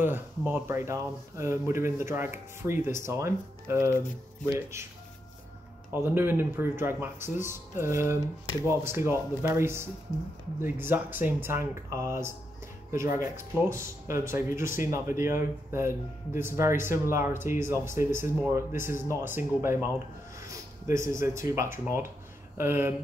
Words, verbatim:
Uh, mod breakdown. Um, we're doing the drag three this time, um, which are the new and improved drag maxes. Um, they've obviously got the very the exact same tank as the Drag X Plus. Um, so if you've just seen that video, then there's very similarities. Obviously, this is more. This is not a single bay mod. This is a two battery mod. Um,